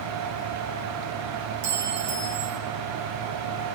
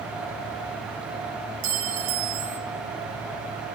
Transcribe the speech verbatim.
(no speech)